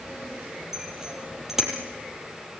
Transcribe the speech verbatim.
(no speech)